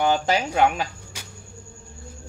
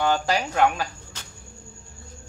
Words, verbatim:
uh, tán rộng nè.